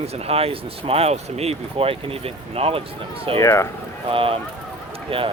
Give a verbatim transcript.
and highs and smiles to me before I can even acknowledge them. So yeah, um, yeah.